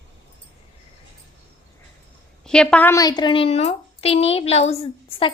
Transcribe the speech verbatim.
हे पहा मैत्रिणींनो, तिन्ही ब्लाऊजचा